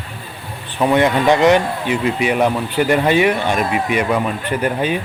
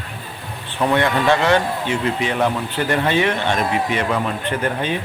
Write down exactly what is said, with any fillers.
समाया खोन्थागोन U P P एलआ मोनबेसे देरहायो आरो बि पि एफआ मोनबेसे देरहायो।